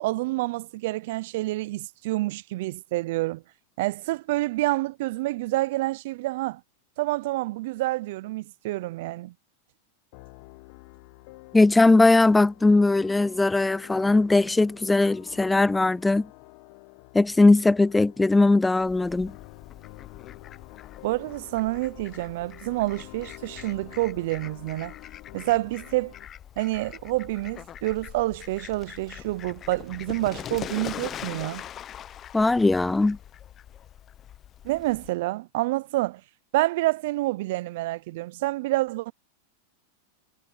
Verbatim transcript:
alınmaması gereken şeyleri istiyormuş gibi hissediyorum. Yani sırf böyle bir anlık gözüme güzel gelen şey bile ha tamam tamam bu güzel diyorum istiyorum yani. Geçen bayağı baktım böyle Zara'ya falan. Dehşet güzel elbiseler vardı. Hepsini sepete ekledim ama dağılmadım. Bu arada sana ne diyeceğim ya bizim alışveriş dışındaki hobilerimiz neler? Mesela biz hep hani hobimiz diyoruz alışveriş alışveriş şu bu. Ba- Bizim başka hobimiz yok mu ya? Var ya. Ne mesela? Anlatsana. Ben biraz senin hobilerini merak ediyorum. Sen biraz